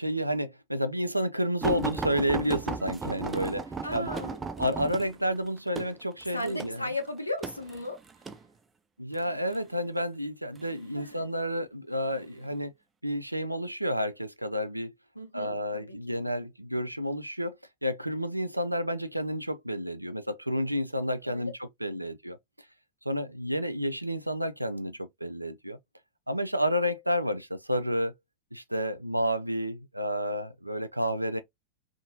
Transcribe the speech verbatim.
şeyi hani mesela bir insanın kırmızı olduğunu söyleyebiliyorsunuz aslında. Yani böyle ara, ara renklerde bunu söylemek çok şey sen değil. De, yani. Sen yapabiliyor musun bunu? Ya evet hani ben de insanlara hani bir şeyim oluşuyor herkes kadar bir hı hı, e, genel görüşüm oluşuyor. Ya yani kırmızı insanlar bence kendini çok belli ediyor. Mesela turuncu insanlar kendini evet. çok belli ediyor. Sonra yine yeşil insanlar kendini çok belli ediyor. Ama işte ara renkler var işte sarı, işte mavi, e, böyle kahverengi.